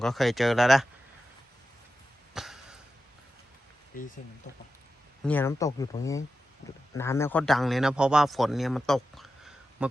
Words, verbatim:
ก็เคยเจอแล้วนะดีเสียงน้ำตกอ่ะเนี่ยน้ำตกอยู่ตรงนี้น้ำเนี่ยก็ดังเลยนะเพราะว่าฝนเนี่ยมันตก